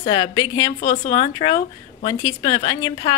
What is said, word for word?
A big handful of cilantro, one teaspoon of onion powder,